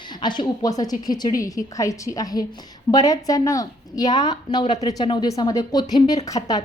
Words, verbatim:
अशी उपवासाची खिचडी ही खायची आहे. बऱ्याच जण या नवरात्रीच्या नऊ दिवसामध्ये कोथिंबीर खातात,